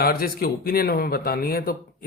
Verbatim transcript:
charges की opinion हमें बतानी है तो